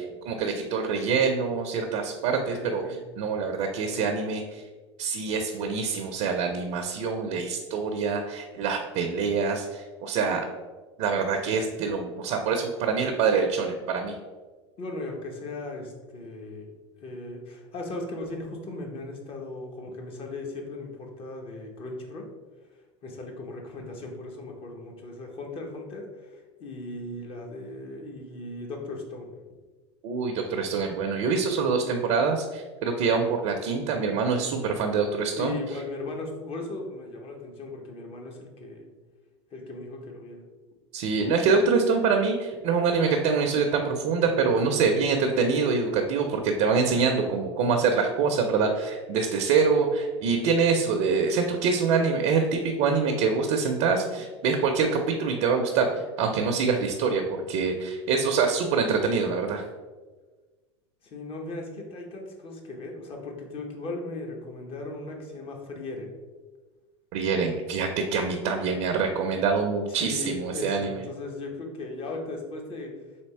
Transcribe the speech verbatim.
como que le quitó el relleno, ciertas partes, pero no, la verdad que ese anime sí es buenísimo, o sea, la animación, la historia, las peleas, o sea, la verdad que es de lo, o sea, por eso para mí es el padre del shonen, para mí. Bueno, y aunque sea este. eh, Ah, sabes que más bien justo me, me han estado. Como que me sale siempre en mi portada de Crunchyroll. Me sale como recomendación, por eso me acuerdo mucho de esa Hunter x Hunter y la de. Y Doctor Stone. Uy, Doctor Stone es bueno. Yo he visto solo dos temporadas, creo que ya van por la quinta. Mi hermano es súper fan de Doctor Sí, Stone. igual mi hermano, es- por eso me llamó la atención, porque mi hermano es el que, el que me dijo que lo viera. Sí, no es que Doctor Stone para mí no es un anime que tenga una historia tan profunda, pero no sé, bien entretenido y educativo porque te van enseñando cómo, cómo hacer las cosas, ¿verdad? Desde cero. Y tiene eso de, siento que es un anime, es el típico anime que vos te sentás, ves cualquier capítulo y te va a gustar, aunque no sigas la historia, porque es, o sea, súper entretenido, la verdad. Sí, no, mira, es que hay tantas cosas que ver, o sea, porque te digo que igual me recomendaron una que se llama Frieren. Frieren, fíjate que a mí también me ha recomendado Sí, muchísimo ese esa, anime. entonces yo creo que ya ahorita después de